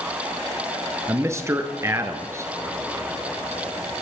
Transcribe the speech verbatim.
A Mister Adams.